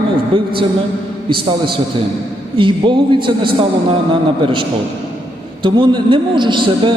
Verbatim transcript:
вбивцями і стали святими. І Богові це не стало на, на, на перешкоду. Тому не, не можеш себе